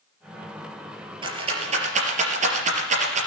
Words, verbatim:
(no speech)